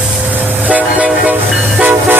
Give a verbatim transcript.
(no speech)